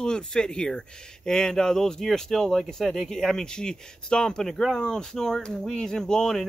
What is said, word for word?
absolute fit here. And uh, those deer still, like I said, they could, I mean, she stomping the ground, snorting, wheezing, blowing, and